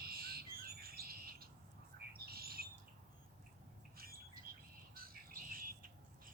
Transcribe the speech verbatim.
(no speech)